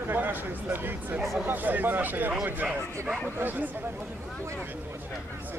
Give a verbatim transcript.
Нашей столицы, всей нашей Родины.